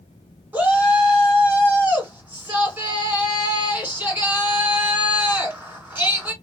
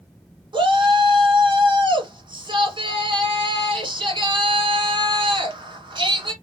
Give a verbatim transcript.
Woo! Selfish sugar! Eight